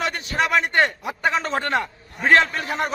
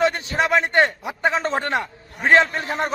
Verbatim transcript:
সেনাবাহিনীতে হত্যাকাণ্ড ঘটে না। বিডিআর পিলখানার